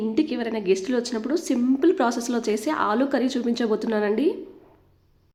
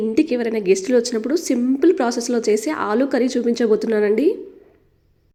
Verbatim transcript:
ఇంటికి ఎవరైనా గెస్టులు వచ్చినప్పుడు సింపుల్ ప్రాసెస్లో చేసి ఆలు కర్రీ చూపించబోతున్నానండి.